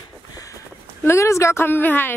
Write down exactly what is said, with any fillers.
Look at this girl coming behind.